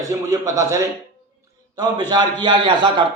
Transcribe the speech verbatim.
जैसे मुझे पता चले तो विचार किया कि ऐसा करता